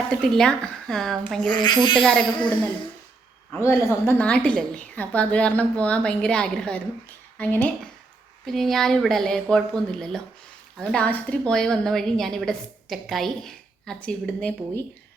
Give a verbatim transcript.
പറ്റത്തില്ല, ഭയങ്കര കൂട്ടുകാരൊക്കെ കൂടുന്നല്ലോ, അതുമല്ല സ്വന്തം നാട്ടിലല്ലേ, അപ്പോൾ അത് കാരണം പോകാൻ ഭയങ്കര ആഗ്രഹമായിരുന്നു. അങ്ങനെ പിന്നെ ഞാനിവിടെ അല്ലേ, കുഴപ്പമൊന്നുമില്ലല്ലോ, അതുകൊണ്ട് ആശുപത്രി പോയി വന്ന വഴി ഞാനിവിടെ സ്റ്റക്കായി. അച്ഛൻ ഇവിടുന്നേ പോയി.